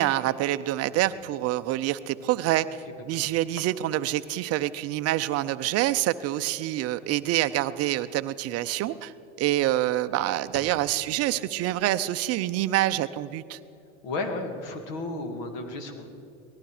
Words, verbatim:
un rappel hebdomadaire pour euh, relire tes progrès. Visualiser ton objectif avec une image ou un objet, ça peut aussi euh, aider à garder euh, ta motivation. Et euh, bah, d'ailleurs, à ce sujet, est-ce que tu aimerais associer une image à ton but? Ouais, ouais, une photo ou un objet sur